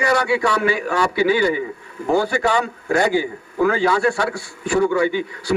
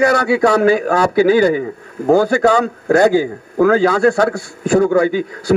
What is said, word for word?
के काम नहीं आपके नहीं रहे हैं, बहुत से काम रह गए हैं। उन्होंने यहाँ से सड़क शुरू करवाई थी।